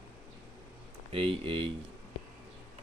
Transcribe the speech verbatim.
এই এই